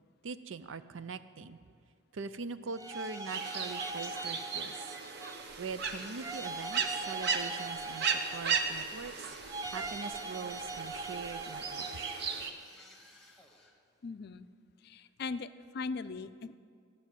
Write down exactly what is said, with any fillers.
teaching, or connecting, Filipino culture naturally fosters this, with community events, celebrations, and support networks, happiness grows and shared knowledge. Mhm. And finally,